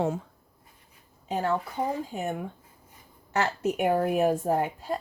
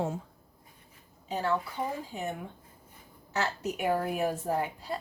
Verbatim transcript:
comb, and I'll comb him at the areas that I pet